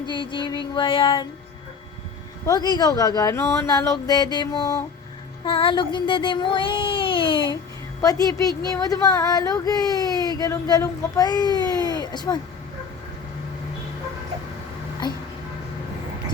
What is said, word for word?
Jijiwing ba yan? Huwag ikaw gaganon. Nalog dede mo. Naalog yung dede mo eh. Pati pigni mo dumaalog eh. Galong-galong ka pa eh. Asman.